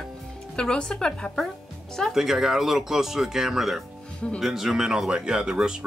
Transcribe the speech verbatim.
The roasted red pepper stuff? I think I got a little close to the camera there. Didn't zoom in all the way. Yeah, the roasted